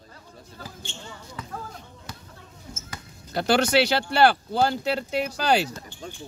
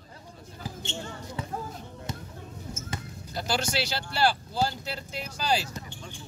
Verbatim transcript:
fourteen shot clock, one thirty-five.